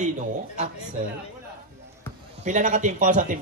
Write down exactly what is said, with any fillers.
Pila naka-team foul sa team